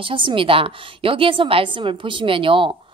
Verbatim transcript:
하셨습니다. 여기에서 말씀을 보시면요.